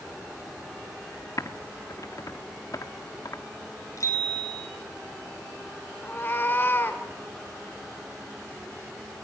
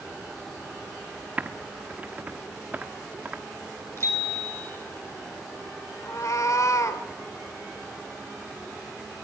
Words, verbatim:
(no speech)